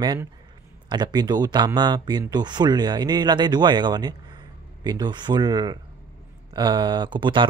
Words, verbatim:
Ada pintu utama, pintu full ya. Ini lantai dua ya kawan ya. Pintu full uh, Kupu Taru